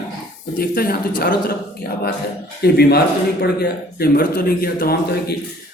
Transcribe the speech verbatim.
तो देखता है यहाँ तो चारों तरफ क्या बात है, कहीं बीमार तो नहीं पड़ गया, कहीं मर तो नहीं गया, तमाम तरह की